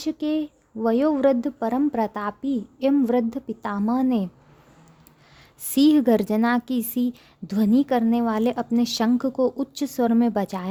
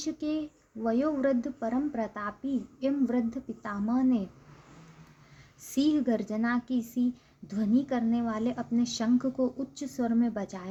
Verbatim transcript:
કે વયોવૃદ્ધ પરમ પ્રતાપી એમ વૃદ્ધ पितामह सिंह गर्जना की सी ध्वनि करने वाले अपने शंख को उच्च स्वर में बजाया